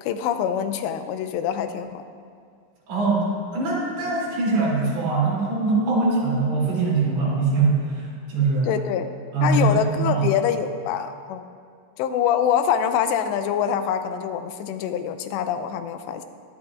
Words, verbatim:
可以泡会温泉，我就觉得还挺好。哦，那那听起来不错啊，能泡能泡温泉的，我附近这个不行，就是对对，它有的个别的有吧，嗯，就我我反正发现的，就渥太华可能就我们附近这个有，其他的我还没有发现。